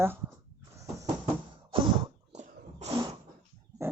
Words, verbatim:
ya.